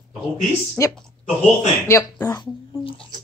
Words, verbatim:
The whole piece? Yep. The whole thing? Yep.